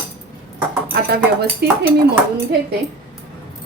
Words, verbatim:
आता व्यवस्थित हे मी मळून घेते.